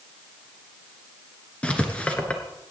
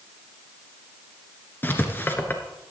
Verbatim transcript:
(no speech)